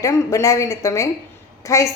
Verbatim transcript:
item બનાવીને તમે ખાઈ